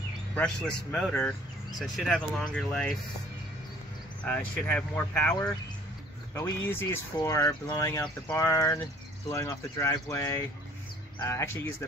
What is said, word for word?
brushless motor, so it should have a longer life. Uh, it should have more power, but we use these for blowing out the barn, blowing off the driveway. Uh, actually use the